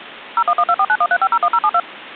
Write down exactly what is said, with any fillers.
(no speech)